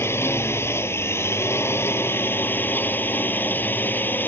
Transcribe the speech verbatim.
(no speech)